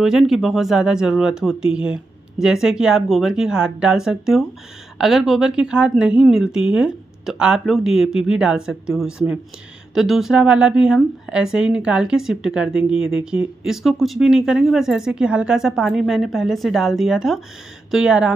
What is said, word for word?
Nitrogen की बहुत ज़्यादा ज़रूरत होती है। जैसे कि आप गोबर की खाद डाल सकते हो, अगर गोबर की खाद नहीं मिलती है तो आप लोग डी ए पी भी डाल सकते हो इसमें। तो दूसरा वाला भी हम ऐसे ही निकाल के शिफ्ट कर देंगे। ये देखिए, इसको कुछ भी नहीं करेंगे, बस ऐसे कि हल्का सा पानी मैंने पहले से डाल दिया था तो ये आराम